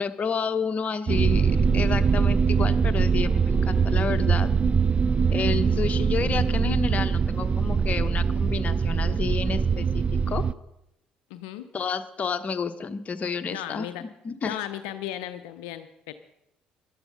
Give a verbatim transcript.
No he probado uno así exactamente igual, pero sí, a mí me encanta la verdad. El sushi, yo diría que en general no tengo como que una combinación así en específico. Ujú. Todas, todas me gustan, te soy No, a mí, honesta. tam- no, a mí también, a mí también. Pero